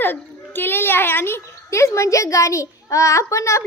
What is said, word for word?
केलेले आहे आणि तेच म्हणजे गाणे. आपण